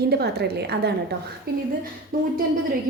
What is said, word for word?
ഇതിൻ്റെ പാത്രമില്ലേ അതാണ് കേട്ടോ. പിന്നെ ഇത് നൂറ്റൻപത് രൂപയ്ക്ക്